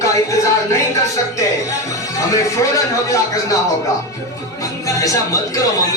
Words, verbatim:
का इंतजार नहीं कर सकते, हमें फौरन हमला करना होगा। ऐसा मत करो।